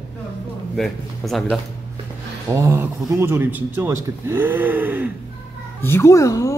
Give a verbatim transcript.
네, 감사합니다. 와, 고등어 조림 진짜 맛있겠다. 이거야.